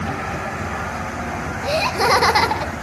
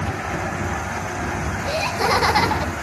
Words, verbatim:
(no speech)